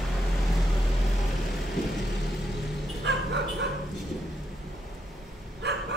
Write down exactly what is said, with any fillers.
(no speech)